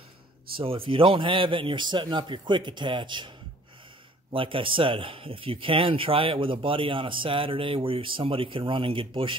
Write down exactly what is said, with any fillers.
So if you don't have it and you're setting up your quick attach, like I said, if you can, try it with a buddy on a Saturday where somebody can run and get bush